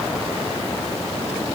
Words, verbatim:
(no speech)